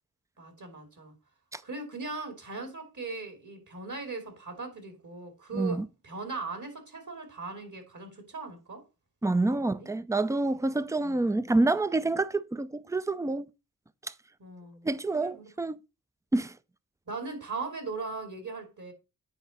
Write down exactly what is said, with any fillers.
맞아, 맞아. 그래서 그냥 자연스럽게 이 변화에 대해서 받아들이고 그 응, 변화 안에서 최선을 다하는 게 가장 좋지 않을까? 맞는 것 같아. 나도 그래서 좀 담담하게 생각해 보려고. 그래서 뭐, 어, 됐지 그래. 뭐. 응. 나는 다음에 너랑 얘기할 때